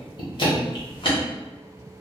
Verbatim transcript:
(no speech)